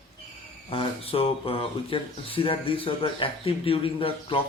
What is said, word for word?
Uh, so uh, we can see that these are the active during the clock